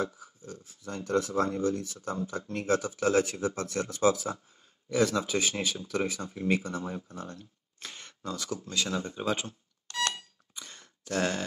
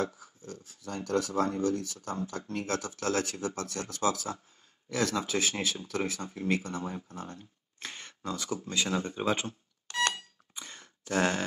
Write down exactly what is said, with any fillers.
tak zainteresowani byli, co tam tak miga, to w tle leci wypad z Jarosławca. Jest na wcześniejszym którymś tam filmiku na moim kanale. Nie? No, skupmy się na wykrywaczu. Te